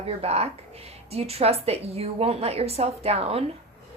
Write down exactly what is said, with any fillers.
Have your back? Do you trust that you won't let yourself down?